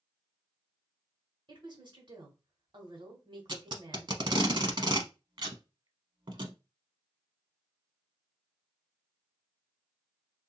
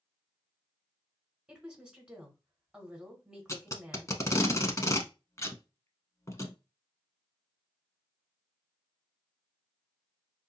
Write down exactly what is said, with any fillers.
It was Mister Dill, a little, meek-looking man.